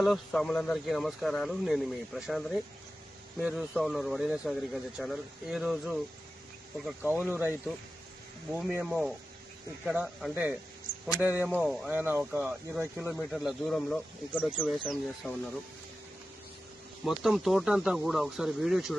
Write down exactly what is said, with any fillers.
Hello స్వాములందరికీ నమస్కారాలు. నేను మీ ప్రశాంత్ని. మీరు చూస్తూ ఉన్నారు వడినేస్ అగ్రికల్చర్ ఛానల్. ఈరోజు ఒక కౌలు రైతు భూమి ఏమో ఇక్కడ అంటే ఉండేదేమో ఆయన ఒక ఇరవై కిలోమీటర్ల దూరంలో ఇక్కడ వచ్చి వ్యవసాయం చేస్తూ ఉన్నారు. మొత్తం తోట అంతా కూడా ఒకసారి వీడియో చూడండి.